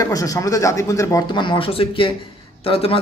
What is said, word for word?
প্রশ্ন, সম্মিলিত জাতিপুঞ্জের বর্তমান মহাসচিবকে? তাহলে তোমার